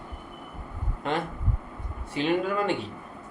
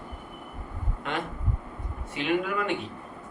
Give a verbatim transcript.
হ্যাঁ সিলিন্ডার মানে কি?